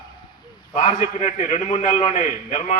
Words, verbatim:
sir చెప్పినట్టు రెండు మూడు నెలల్లోనే నిర్మాణ